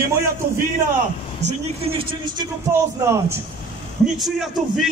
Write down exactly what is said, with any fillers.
Nie moja to wina, że nigdy nie chcieliście go poznać. Niczyja to wina.